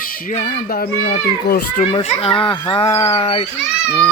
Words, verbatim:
Yan, dami nating customers. Ah, hi!